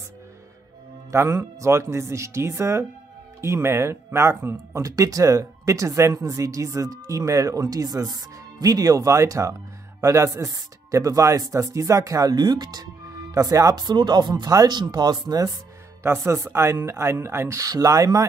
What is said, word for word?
dann sollten Sie sich diese E-Mail merken. Und bitte, bitte senden Sie diese E-Mail und dieses Video weiter, weil das ist der Beweis, dass dieser Kerl lügt, dass er absolut auf dem falschen Posten ist, dass es ein, ein, ein Schleimer